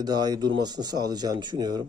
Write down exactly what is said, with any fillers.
daha iyi durmasını sağlayacağını düşünüyorum.